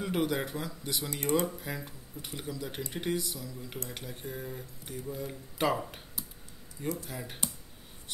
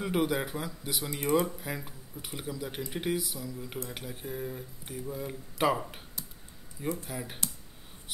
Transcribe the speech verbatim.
will do that one, this one your, and it will come that entities. So I'm going to write like a table dot your add.